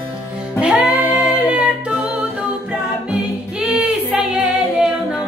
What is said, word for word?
Ele é tudo pra mim e sem ele eu não